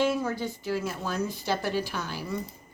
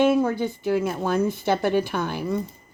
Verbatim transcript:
We're just doing it one step at a time.